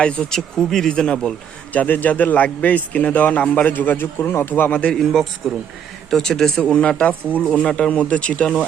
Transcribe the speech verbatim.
Price হচ্ছে খুবই reasonable. যাদের যাদের লাগবে স্ক্রিনে দেওয়া নাম্বারে যোগাযোগ করুন অথবা আমাদের ইনবক্স করুন। এটা হচ্ছে ড্রেসের ওড়নাটা, ফুল ওড়নাটার মধ্যে ছিটানো